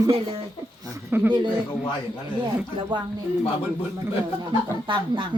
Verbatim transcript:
ได้เลยได้เลยก็ว่าอย่างนั้นเลยระวังเนี่ยมันเดี๋ยวมันต้องตั้งตั้ง